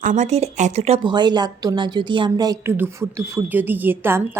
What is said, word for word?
আমাদের এতটা ভয় লাগতো না যদি আমরা একটু দুপুর দুপুর যদি যেতাম